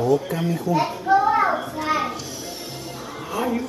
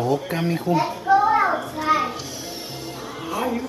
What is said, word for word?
Boca, mijo.